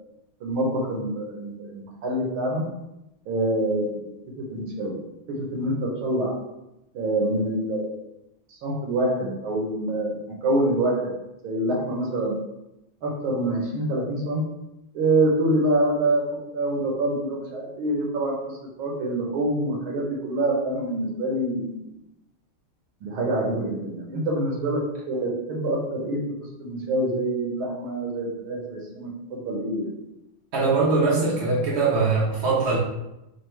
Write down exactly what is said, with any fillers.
في المطبخ المحلي بتاعنا فكره التشاوي، فكره ان انت تطلع من الصنف الواحد او المكون الواحد زي اللحمه مثلا اكتر من عشرين ثلاثين صنف. تقول لي بقى ده كفته وده طرب وده مش عارف ايه، غير طبعا قصه فواكه اللحوم والحاجات دي كلها. انا بالنسبه لي دي حاجه عجيبه جدا. يعني انت بالنسبه لك تحب اكتر ايه في قصه المشاوي، زي اللحمه زي الفراخ زي السمك، تفضل ايه يعني؟ انا برضو نفس الكلام كده، ب- بفضل